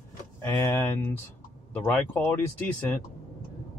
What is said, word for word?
and the ride quality is decent.